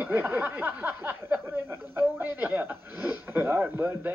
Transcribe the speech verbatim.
Throw them some gold in here. All right, bud.